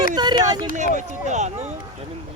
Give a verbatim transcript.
Левой туда, ну.